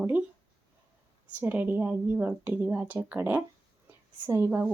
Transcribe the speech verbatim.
ನೋಡಿ ಸೊ ರೆಡಿಯಾಗಿ ಹೊರಟಿದ್ದೀವಿ ಆಚೆ ಕಡೆ. ಸೊ ಇವಾಗ